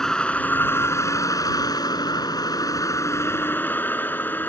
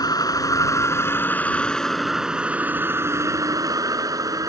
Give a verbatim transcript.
(no speech)